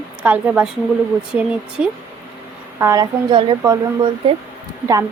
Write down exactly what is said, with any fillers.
কালকের বাসনগুলো গুছিয়ে নিচ্ছি। আর এখন জলের প্রবলেম বলতে ডাম্প